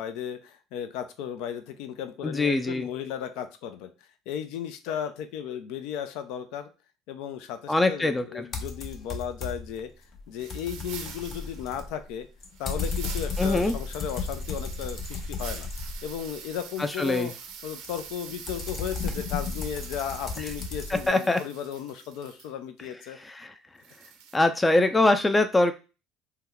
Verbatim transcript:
বাইরে এ কাজ করে বাইরে থেকে ইনকাম করে জি, নিয়ে জি। আসবেন, মহিলারা কাজ করবেন। এই জিনিসটা থেকে বে বেরিয়ে আসা দরকার এবং সাথে, সাথে অনেকটাই এ দরকার। যদি বলা যায় যে, যে এই জিনিসগুলো যদি না থাকে তাহলে কিন্তু হু, একটা হু। সংসারে অশান্তি অনেকটা সৃষ্টি হয় না। এবং এরকম কোনো আসলেই। ও তর্ক-বিতর্ক হয়েছে যে কাজ নিয়ে যা আপনি মিটিয়েছেন নাকি পরিবারের অন্য সদস্যরা মিটিয়েছে? আচ্ছা, এরকম আসলে তর্ক